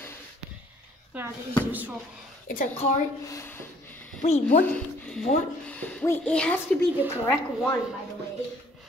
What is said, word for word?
Glad it is useful. It's a card. Wait, what? What? Wait, it has to be the correct one, by the way.